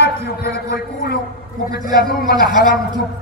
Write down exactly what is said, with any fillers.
upelekwe Ikulu kupitia dhulma na haramu tu.